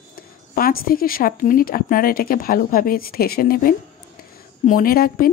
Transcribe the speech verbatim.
পাঁচ থেকে সাত মিনিট আপনারা এটাকে ভালোভাবে ঠেসে নেবেন। মনে রাখবেন